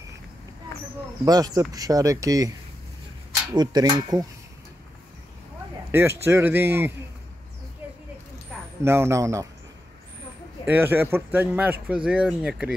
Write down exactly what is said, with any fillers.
Basta puxar aqui o trinco. Este jardim... Não, não, não. É porque tenho mais que fazer, minha querida.